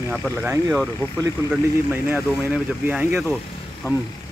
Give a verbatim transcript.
यहाँ पर लगाएंगे और होपफुली कुलकर्णी जी महीने या दो महीने में जब भी आएंगे तो हम